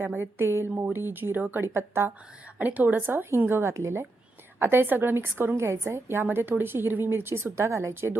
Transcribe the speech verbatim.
त्यामध्ये तेल, मोहरी, जिरं, कढीपत्ता आणि थोडंसं हिंग घातलेलं आहे. आता हे सगळं मिक्स करून घ्यायचं आहे. यामध्ये थोडीशी हिरवी मिरची सुद्धा घालायची आहे.